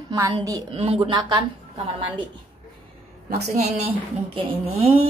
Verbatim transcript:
mandi menggunakan kamar mandi. Maksudnya ini, mungkin ini